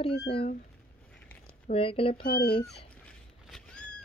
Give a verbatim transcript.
Potties now. Regular potties.